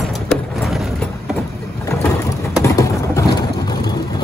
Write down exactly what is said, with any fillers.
(no speech)